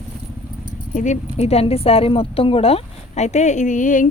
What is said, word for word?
ఇది ఇదండి శారీ మొత్తం కూడా. అయితే ఇది